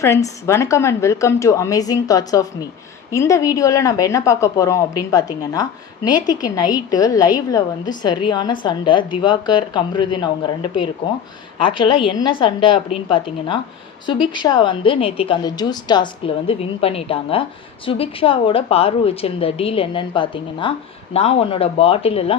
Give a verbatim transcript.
Friends, வணக்கம் and welcome to Amazing Thoughts of Me. இந்த வீடியோவில் நம்ம என்ன பார்க்க போகிறோம் அப்படின்னு பார்த்தீங்கன்னா, நேத்திக்கு நைட்டு லைவில் வந்து சரியான சண்டை திவாகர் கம்ருதீன் அவங்க ரெண்டு பேருக்கும். ஆக்சுவலாக என்ன சண்டை அப்படின்னு பார்த்தீங்கன்னா, சுபிக்ஷா வந்து நேத்திக்கு அந்த ஜூஸ் டாஸ்கில் வந்து வின் பண்ணிட்டாங்க. சுபிக்ஷாவோட பார்வை வச்சுருந்த டீல் என்னன்னு பார்த்தீங்கன்னா, நான் உன்னோட பாட்டிலெல்லாம்